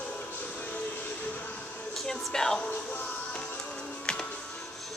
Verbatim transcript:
Can't spell.